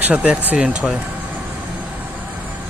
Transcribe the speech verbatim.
একসাথে অ্যাক্সিডেন্ট হয়।